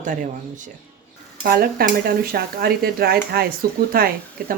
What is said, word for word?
રહેવાનું છે. પાલક ટામેટાનું શાક આ રીતે ડ્રાય થાય, સૂકું થાય કે